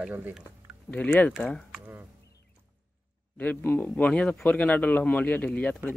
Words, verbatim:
जल्दी ढेलिया जाता ढेर बढ़िया से फोर के ना डाल मलिया ढेलिया थोड़ी